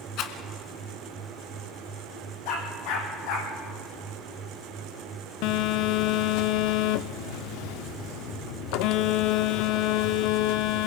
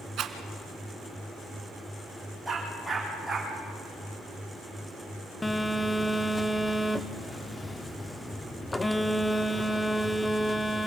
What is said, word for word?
(no speech)